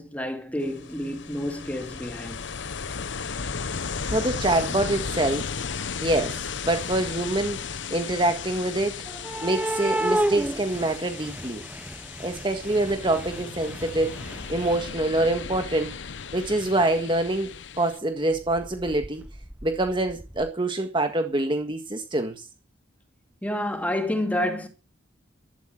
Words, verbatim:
like they leave no scares behind. For the chatbot itself, yes, but for human interacting with it, makes it, mistakes can matter deeply, especially when the topic is sensitive, emotional, or important, which is why learning pos- responsibility becomes an, a crucial part of building these systems. Yeah, I think that's